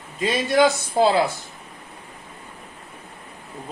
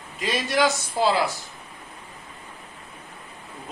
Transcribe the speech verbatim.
dangerous for us.